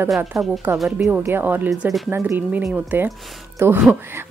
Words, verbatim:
लग रहा था वो कवर भी हो गया और लिज़र्ड इतना ग्रीन भी नहीं होते हैं तो